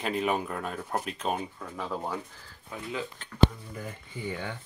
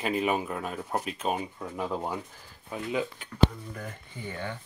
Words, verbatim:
any longer and I'd have probably gone for another one. If I look under here,